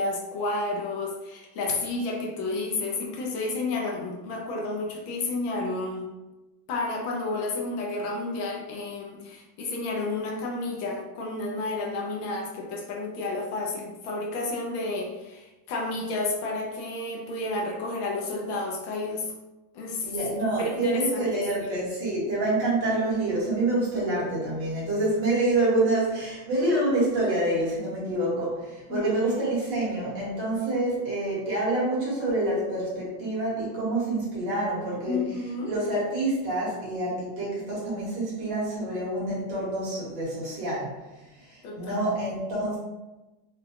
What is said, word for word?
los cuadros, la silla que tú dices, incluso diseñaron, me acuerdo mucho que diseñaron para cuando hubo la Segunda Guerra Mundial, eh, diseñaron una camilla con unas maderas laminadas que pues permitía la fácil fabricación de camillas para que pudieran recoger a los soldados caídos. Es Ya, súper no, tienes que interesante. leerte, sí, te va a encantar los libros. A mí me gusta el arte también, entonces me he leído algunas, me he leído alguna historia de ellos, si no me equivoco, porque me gusta el diseño. Entonces, eh, te habla mucho sobre las perspectivas y cómo se inspiraron, porque Ujú. los artistas y arquitectos también se inspiran sobre un entorno so- de social, ¿no? Totalmente. Entonces,